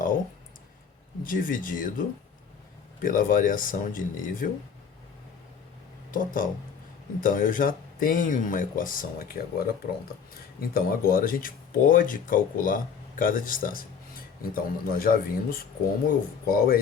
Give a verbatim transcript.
dividido pela variação de nível total. Então, eu já tenho uma equação aqui agora pronta. Então, agora a gente pode calcular cada distância. Então, nós já vimos como eu, qual é